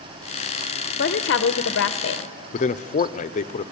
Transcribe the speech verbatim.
Pleasure travels with a brass band. Within a fortnight, they put a